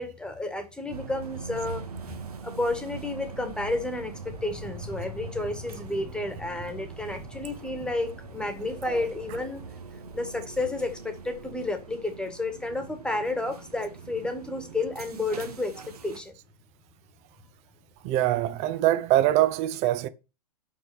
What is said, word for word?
it, uh, it actually becomes a opportunity with comparison and expectation. So every choice is weighted, and it can actually feel like magnified. Even the success is expected to be replicated. So it's kind of a paradox, that freedom through skill and burden through expectation. Yeah, and that paradox is fascinating.